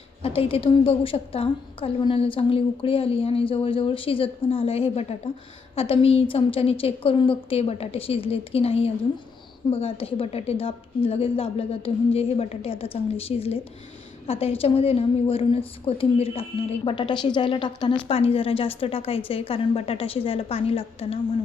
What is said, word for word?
आता इथे तुम्ही बघू शकता कालवणाला चांगली उकळी आली आणि जवळजवळ शिजत पण आला आहे हे बटाटा. आता मी चमच्याने चेक करून बघते बटाटे शिजलेत की नाही अजून. बघा आता हे बटाटे दाब लगेच दाबला जातो म्हणजे हे बटाटे आता चांगले शिजलेत. आता ह्याच्यामध्ये ना मी वरूनच कोथिंबीर टाकणार आहे. बटाटा शिजायला टाकतानाच पाणी जरा जास्त टाकायचं आहे कारण बटाटा शिजायला पाणी लागतं ना म्हणून.